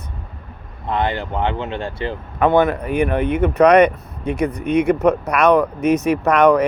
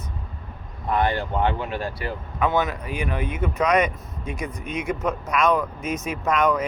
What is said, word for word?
I well, I wonder that too. I wonder, you know, you could try it. You could you could put power D C power